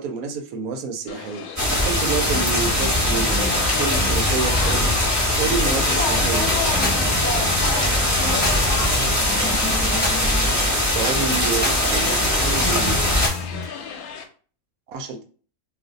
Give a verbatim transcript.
المناسب في المواسم السياحية، أي مواسم زي راس السنة، السنة الفرنسية وكده، هي دي المواسم السياحية. حوالي عشر